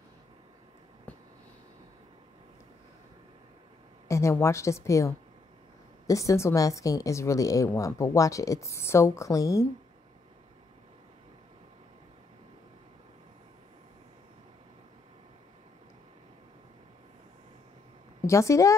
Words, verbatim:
And then watch this peel. This stencil masking is really A one, but watch it. It's so clean. Y'all see that?